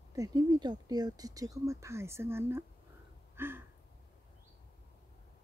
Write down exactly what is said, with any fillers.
แต่นี่มีดอกเดียวเจ๊ก็มาถ่ายซะงั้นอะ